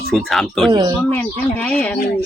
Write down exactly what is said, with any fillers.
ศูนย์สามตัวเดียวบ่แม่นจังได๋อัน